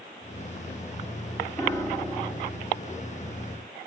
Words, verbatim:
(no speech)